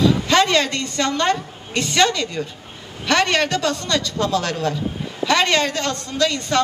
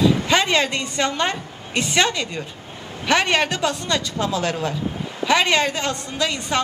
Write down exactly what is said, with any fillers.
Her yerde insanlar isyan ediyor. Her yerde basın açıklamaları var. Her yerde aslında insan